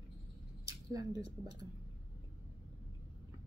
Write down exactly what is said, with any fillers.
Langue de batang.